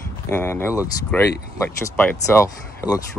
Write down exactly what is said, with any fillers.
and it looks great. Like just by itself, it looks